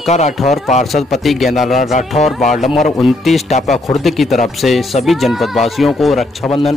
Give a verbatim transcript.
राठौर पार्षद पति ज्ञानलाल Rathore ward number उनतीस टापा खुर्द की तरफ से सभी जनपद वासियों को रक्षाबंधन